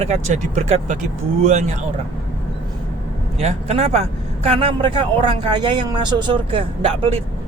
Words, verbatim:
mereka jadi berkat bagi banyak orang. Ya, kenapa? Karena mereka orang kaya yang masuk surga, tidak pelit.